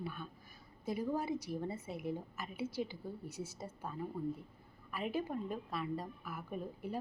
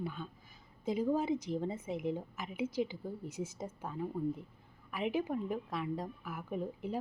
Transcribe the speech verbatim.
మహా తెలుగువారి జీవన శైలిలో అరటి చెట్టుకు విశిష్ట స్థానం ఉంది. అరటి పండ్లు, కాండం, ఆకులు ఇలా